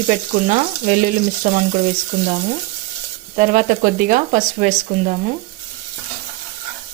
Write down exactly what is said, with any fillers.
పెట్టుకున్న వెల్లుల్లి మిశ్రమాన్ని కూడా వేసుకుందాము. తర్వాత కొద్దిగా పసుపు వేసుకుందాము.